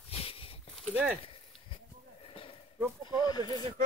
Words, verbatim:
Today, go for the